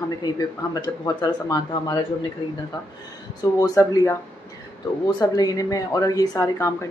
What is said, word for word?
हमें कहीं पे हम मतलब बहुत सारा सामान था हमारा जो हमने ख़रीदना था, सो वो सब लिया। तो वो सब लेने में और ये सारे काम करने